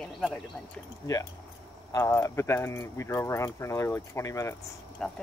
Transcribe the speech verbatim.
in another dimension. Yeah. Uh, but then we drove around for another like twenty minutes. Nothing.